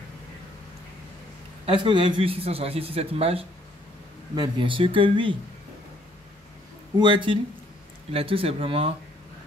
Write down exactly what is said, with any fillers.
Est-ce que vous avez vu six cent soixante-six sur cette image? Mais bien sûr que oui. Où est-il? Il est tout simplement